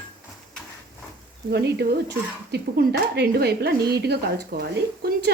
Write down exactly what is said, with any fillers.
ఇవన్నీ ఇటు చు తిప్పుకుంటా రెండు వైపులా నీట్గా కాల్చుకోవాలి. కొంచెం